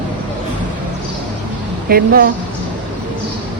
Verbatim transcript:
เห็นบ่